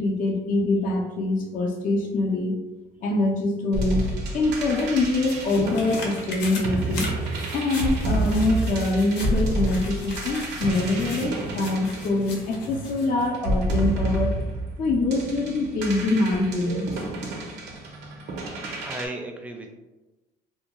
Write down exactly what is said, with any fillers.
treated E V batteries for stationary energy storage, can further increase overall sustainability and uh, make uh, renewable energy systems more reliable by storing excess solar or wind power for use during peak demand periods. I agree with